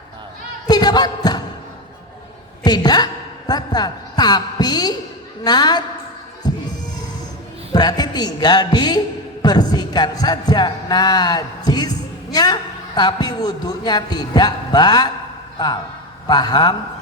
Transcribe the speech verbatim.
Tidak batal. Tidak batal. Tapi najis. Berarti tinggal dibersihkan saja najisnya, tapi wudhunya tidak batal. Paham?